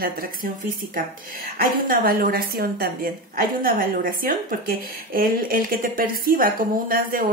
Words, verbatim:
la atracción física. Hay una valoración también, hay una valoración porque el, el que te perciba como un as de oro